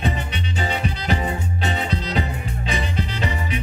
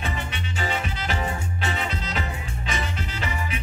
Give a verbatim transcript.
(no speech)